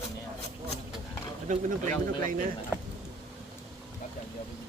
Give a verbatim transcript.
ไม่ต้องไม่ต้องเกรงไม่ต้องเกรงนะ